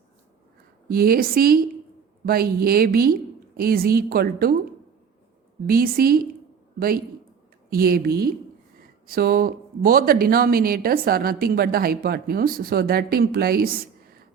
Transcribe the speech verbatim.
A C by A B is equal to B C by A B. So both the denominators are nothing but the hypotenuse. So that implies